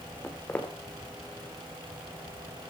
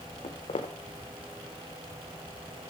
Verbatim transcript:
(no speech)